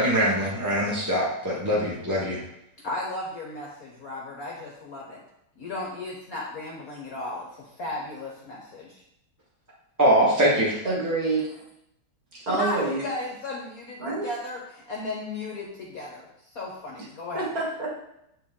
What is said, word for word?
I'm rambling. All right, I'm gonna stop. But love you, love you. I love your message, Robert. I just love it. You don't. It's not rambling at all. It's a fabulous message. Oh, thank you. Agree. Oh, you guys unmuted together and then muted together. So funny. Go ahead.